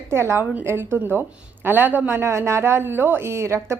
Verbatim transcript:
ఎలా వెళ్తుందో అలాగా మన నరాల్లో ఈ రక్త